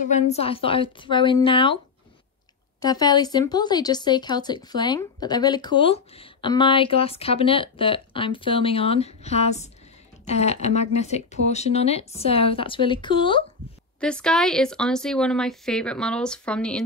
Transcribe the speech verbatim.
ones that I thought I would throw in now. They're fairly simple, they just say Celtic Flame, but they're really cool. And my glass cabinet that I'm filming on has uh, a magnetic portion on it, so that's really cool. This guy is honestly one of my favourite models from the